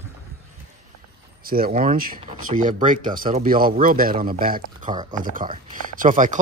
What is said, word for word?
See that orange? So you have brake dust. That'll be all real bad on the back car of the car. So if I